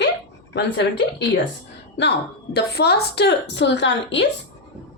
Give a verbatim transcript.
Okay, one hundred seventy years. Now the first sultan is